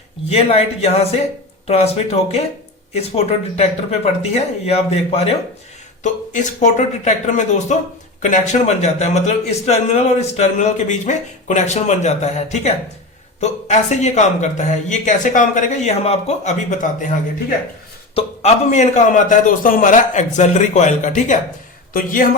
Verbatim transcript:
ये लाइट यहाँ से ट्रांसमिट होके इस फोटो डिटेक्टर पे पड़ती है, ये आप देख पा रहे हो। तो इस फोटो डिटेक्टर में दोस्तों कनेक्शन बन जाता है, मतलब इस टर्मिनल और इस टर्मिनल के बीच में कनेक्शन बन जाता है, ठीक है। तो ऐसे ये काम करता है। ये कैसे काम करेगा ये हम आपको अभी बताते हैं आगे, ठीक है। तो अब मेन काम आता है दोस्तों हमारा एक्सिलरी कॉइल का, ठीक है। तो ये हमारा